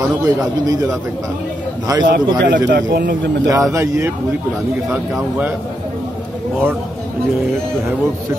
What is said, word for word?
किसानों को एक आदमी नहीं जला सकता। ढाई सौ दुकानें चली हैं, लिहाजा ये पूरी प्लानिंग के साथ काम हुआ है और ये जो है वो